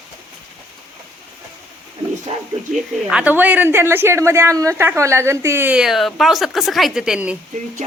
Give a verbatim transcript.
आता वैरण त्यांना शेड मध्ये आणूनच टाकावं लागेल. ते पावसात कसं खायचं त्यांनी.